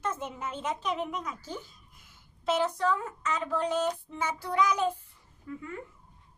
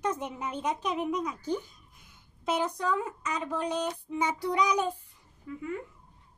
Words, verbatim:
de Navidad que venden aquí, pero son árboles naturales. Uh-huh.